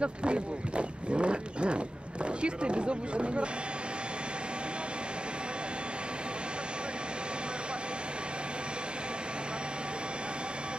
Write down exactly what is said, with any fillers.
Как прибыл. Чистый, безоблачный.